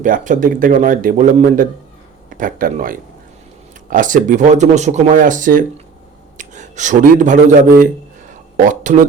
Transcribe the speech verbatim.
ব্যবসার দিক থেকে নয়, ডেভেলপমেন্টের ফ্যাক্টর নয়। আসছে বিবাহজম সুখময় আসছে, শরীর ভালো যাবে, অর্থনৈতিক